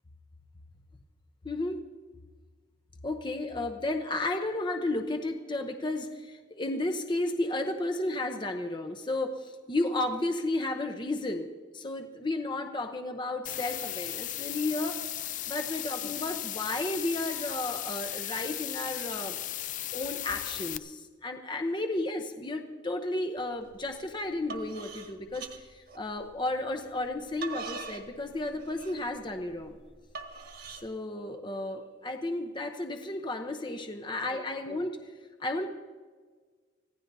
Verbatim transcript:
Mm-hmm. Okay, uh, then I I don't know how to look at it uh, because in this case, the other person has done you wrong. So you obviously have a reason. So we're not talking about self awareness really here, but we're talking about why we are uh, uh, right in our uh, own actions. And, and maybe, yes, you're totally uh, justified in doing what you do because, uh, or, or, or in saying what you said because the other person has done you wrong. So uh, I think that's a different conversation. I, I, I won't I won't